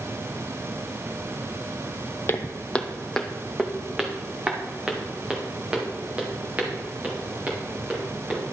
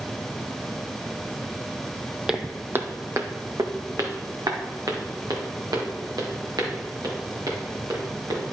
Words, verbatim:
(no speech)